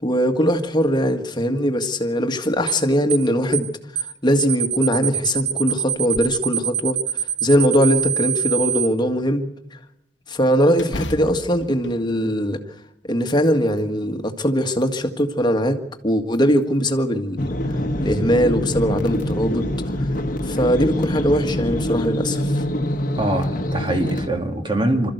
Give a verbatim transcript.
وكل واحد حر يعني تفهمني، بس انا بشوف الاحسن يعني ان الواحد لازم يكون عامل حساب كل خطوة ودارس كل خطوة. زي الموضوع اللي انت اتكلمت فيه ده برضه موضوع مهم. فانا رايي في الحته دي اصلا ان ال... ان فعلا يعني الاطفال بيحصل لها تشتت، وانا معاك، و- وده بيكون بسبب ال... الاهمال وبسبب عدم الترابط. فدي بتكون حاجه وحشه يعني بصراحه للاسف. اه ده حقيقي فعلا. وكمان